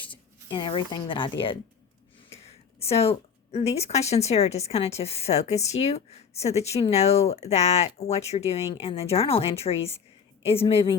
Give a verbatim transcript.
in everything that I did. So these questions here are just kind of to focus you so that you know that what you're doing in the journal entries is moving